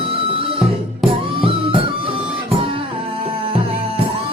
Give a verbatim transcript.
(no speech)